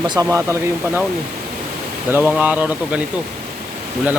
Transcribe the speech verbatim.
Masama talaga yung panahon eh. Dalawang araw na to ganito. Mula